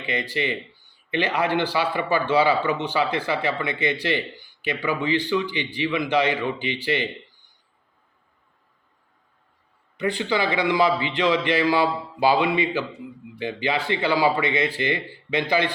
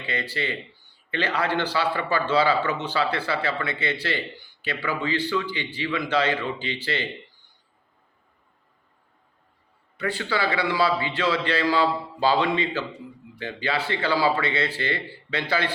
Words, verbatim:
કહે છે। એટલે આજનો શાસ્ત્રપાઠ દ્વારા પ્રભુ સાથે સાથે આપણે કહે છે કે પ્રભુ ઈસુ જ એ જીવનદાયી રોટી છે। પરિશુદ્ધના ગ્રંથમાં બીજો અધ્યાયમાં બાવનમી બ્યાસી કલમ આપણે કહે છે બેતાળીસ